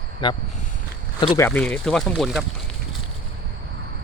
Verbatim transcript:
นะครับถ้ารูปแบบนี้ถือว่าสมบูรณ์ครับ